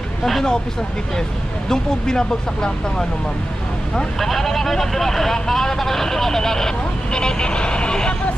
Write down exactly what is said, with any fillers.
Nandun ang office ng D T F. Doon po binabagsak lahat ng ano, ma'am. Ha?